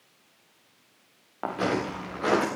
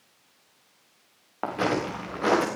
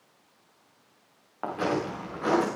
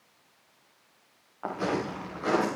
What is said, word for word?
(no speech)